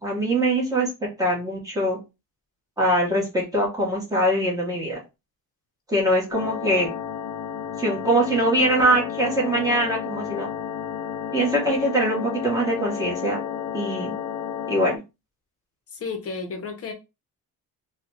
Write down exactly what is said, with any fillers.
a mí me hizo despertar mucho al respecto a cómo estaba viviendo mi vida. Que no es como que, si, como si no hubiera nada que hacer mañana, como si no. Pienso que hay que tener un poquito más de conciencia y, y bueno. Sí, que yo creo que